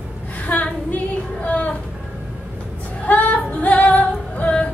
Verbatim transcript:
I need a tough love.